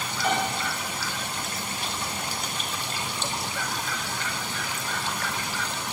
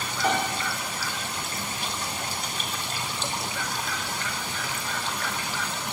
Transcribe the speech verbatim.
(no speech)